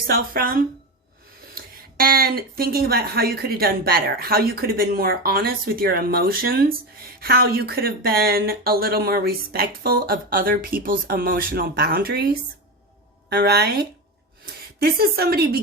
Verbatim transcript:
yourself from, and thinking about how you could have done better, how you could have been more honest with your emotions, how you could have been a little more respectful of other people's emotional boundaries. All right? This is somebody